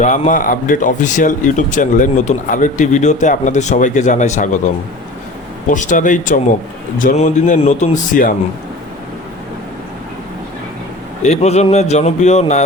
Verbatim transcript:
Drama update official YouTube চ্যানেলের নতুন আরও একটি ভিডিওতে আপনাদের সবাইকে জানাই স্বাগতম। পোস্টারেই চমক, জন্মদিনের নতুন সিয়াম। এই প্রজন্মের জনপ্রিয় নায়ক